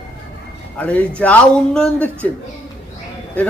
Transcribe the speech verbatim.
আর এই যা উন্নয়ন দেখছেন, এটা